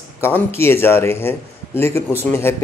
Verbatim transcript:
काम किए जा रहे हैं, लेकिन उसमें हैप्पी